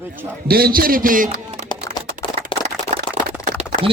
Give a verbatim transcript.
दोनशे रुपये